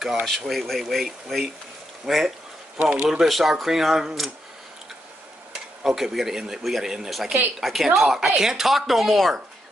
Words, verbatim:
gosh, wait, wait, wait, wait, wait. Put a little bit of sour cream on. Okay, we gotta end it. We gotta end this. I can't. I can't no, talk. Hey. I can't talk no hey. more.